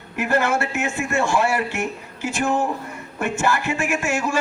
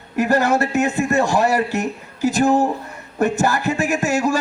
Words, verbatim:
even আমাদের টিএসসিতে হয় আর কি, কিছু ওই চা খেতে খেতে এগুলো